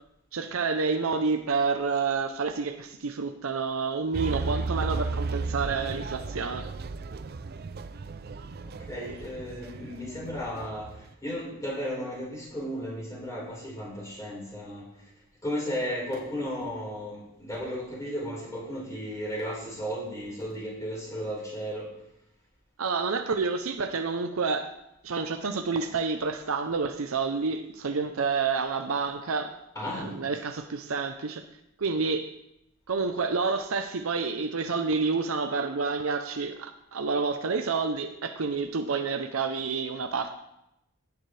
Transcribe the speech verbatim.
cercare dei modi per eh, fare sì che questi ti fruttano un minimo, quantomeno per compensare l'inflazione. Ok, eh, mi sembra, io davvero non ne capisco nulla, mi sembra quasi fantascienza, come se qualcuno, da quello che ho capito, come se qualcuno ti regalasse soldi, soldi che piovessero dal cielo. Allora, non è proprio così perché comunque, cioè, in un certo senso tu li stai prestando questi soldi, solamente a una banca, eh, Ah, nel caso più semplice. Quindi, comunque, loro stessi poi i tuoi soldi li usano per guadagnarci a a loro volta dei soldi e quindi tu poi ne ricavi una parte.